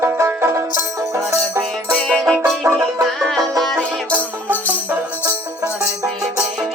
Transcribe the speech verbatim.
(no speech)